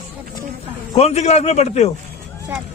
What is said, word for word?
कौन सी क्लास में पढ़ते हो?